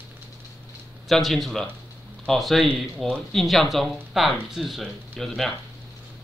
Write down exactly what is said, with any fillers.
这样清楚了。哦，所以我印象中大禹治水有怎么样？